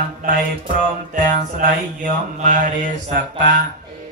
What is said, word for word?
ใดพร้อมแต่งสลายยมมาริสกะ